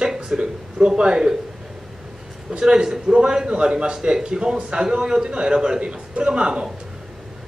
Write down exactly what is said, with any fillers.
チェックするプロファイル、こちらにですねプロファイルというのがありまして、基本作業用というのが選ばれています。これがまああの